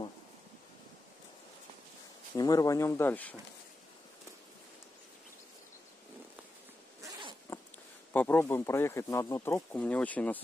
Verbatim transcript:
И мы рванем дальше. Попробуем проехать на одну тропку. Мне очень